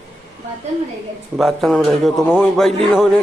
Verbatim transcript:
बातन में रह गए तो महू बैली न हो